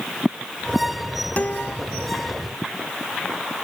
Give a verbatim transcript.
(no speech)